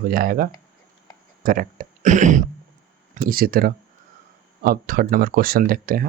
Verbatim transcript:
हो जाएगा करेक्ट। इसी तरह अब थर्ड नंबर क्वेश्चन देखते हैं।